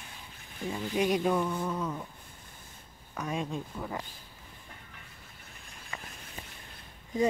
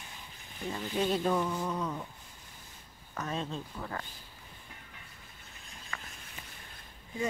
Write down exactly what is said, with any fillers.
그냥쟁이도 아이고 이뻐라.